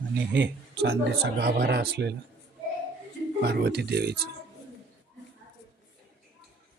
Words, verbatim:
आणि हे चांदीचा गाभारा असलेला पार्वती देवीचं